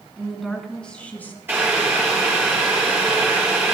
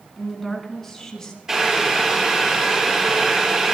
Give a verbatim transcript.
In the darkness, she